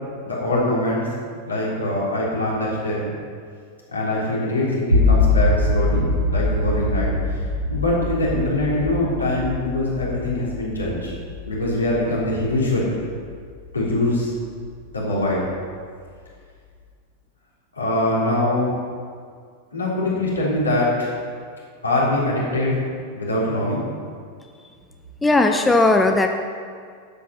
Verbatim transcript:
the old moments, like uh, I plan next day, and I feel guilt thinking comes back slowly, like the worrying night. But in the internet, you know, time because everything has been changed, because we are become the habitual to use the mobile. Uh, now, now could you please tell me that are we addicted without knowing? Yeah, sure. That